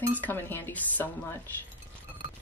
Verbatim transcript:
Things come in handy so much.